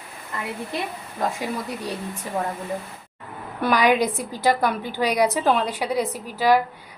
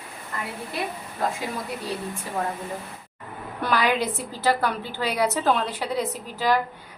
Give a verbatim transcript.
আর এদিকে রসের মধ্যে দিয়ে দিচ্ছে বড়াগুলো। মায়ের রেসিপিটা কমপ্লিট হয়ে গেছে, তোমাদের সাথে রেসিপিটার